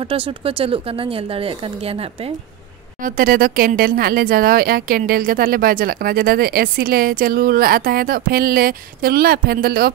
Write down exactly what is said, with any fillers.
photoshoot को चालू करना नेल दाड़े कान गया ना पे नोते रे दो कैंडल ना ले जलाया कैंडल के ताले बाय जला करना जदा एसी ले चालू आता है तो फैन ले चालू ला फैन दले ऑफ